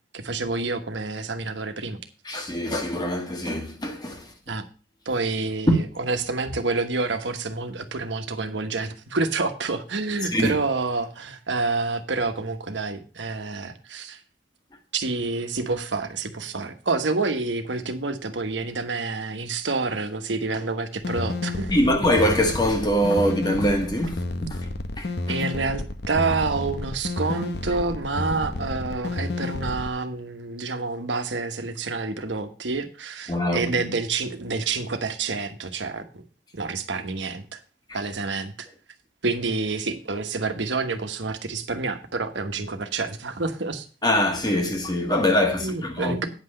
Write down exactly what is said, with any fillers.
che facevo io come esaminatore prima. Sì, sicuramente sì. Ah, poi onestamente quello di ora forse è, mol- è pure molto coinvolgente, pure troppo, Sì, però, eh, però comunque dai, eh, ci, si può fare, si può fare. Oh, se vuoi qualche volta poi vieni da me in store così ti vendo qualche prodotto. sì, ma tu hai qualche sconto dipendenti? In realtà ho uno sconto, ma eh, è per una, mm, diciamo, base selezionata di prodotti ed Wow. è del, cin- del cinque per cento, cioè non risparmi niente, palesemente. Quindi sì, dovessi aver bisogno posso farti risparmiare, però è un cinque per cento. Ah, sì, sì, sì. Vabbè, dai, fa sempre comodo.